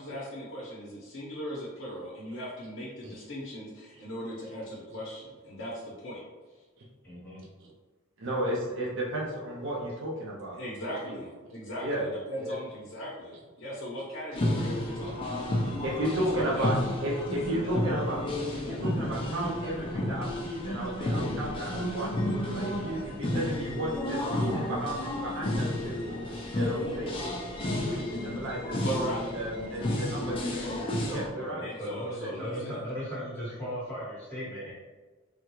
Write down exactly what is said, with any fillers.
I was asking the question, is it singular or is it plural? And you have to make the distinctions in order to answer the question. And that's the point. Mm-hmm. No, it's, it depends on what you're talking about. Exactly. Exactly. Yeah. It depends yeah. on exactly. Yeah, so what category are you talking about? If you're talking about if, if you're talking about if you're talking about count everything that I see, then I'll say I'll count that as one. But if you if you're telling me what's the reason behind behind that, then I'll say it's like the So, so, so let me disqualify your statement.